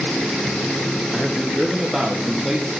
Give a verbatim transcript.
I have been driven about from place